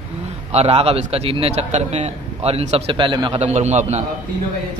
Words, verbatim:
और राघव इसका छीनने चक्कर में, और इन सबसे पहले मैं ख़त्म करूँगा अपना